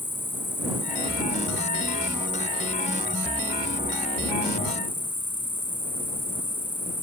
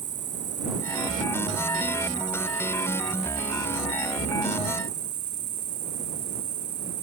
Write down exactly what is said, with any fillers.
(no speech)